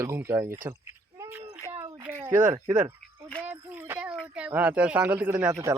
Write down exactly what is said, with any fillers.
घूम के आएंगे चल किधर किधर हाँ त्याला सांगल तिकडे न्यायचं त्याला